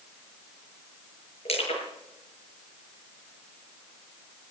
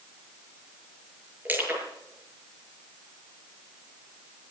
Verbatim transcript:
(no speech)